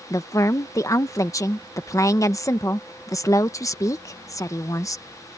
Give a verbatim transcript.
The firm, the unflinching, the plain and simple, the slow to speak, said he once.